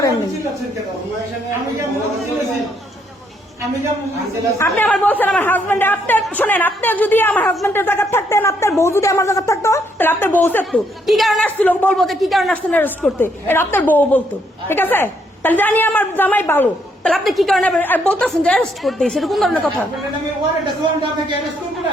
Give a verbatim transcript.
আপনি আমার বলছেন আমার হাজবেন্ড, আপনার শোনেন, আপনি যদি আমার হাজবেন্ডের জায়গা থাকতেন, আপনার বউ যদি আমার জায়গা থাকতো, তাহলে আপনার বউ থাকতো কি কারণে আসছিল বলবো যে কি কারণে আসছেন অ্যারেস্ট করতে, এটা আপনার বউ বলতো, ঠিক আছে? তাহলে জানি আমার জামাই ভালো, তাহলে আপনি কি কারণে বলতেছেন যে অ্যারেস্ট করতে, সেটা কোন ধরনের কথা?